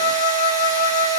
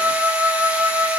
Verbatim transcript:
(no speech)